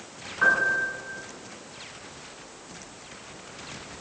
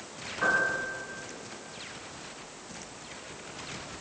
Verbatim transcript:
(no speech)